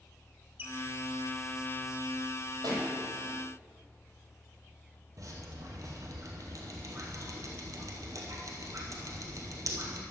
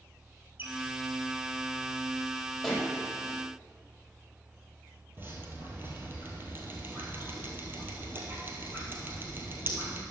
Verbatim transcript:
(no speech)